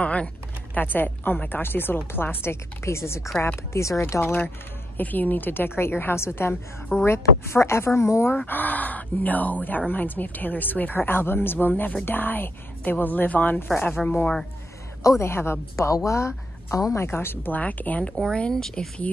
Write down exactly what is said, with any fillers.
on. That's it. Oh my gosh, these little plastic pieces of crap. These are a dollar if you need to decorate your house with them. Rip Forevermore. No, that reminds me of Taylor Swift. Her albums will never die. They will live on forevermore. Oh, they have a boa. Oh my gosh, black and orange. If you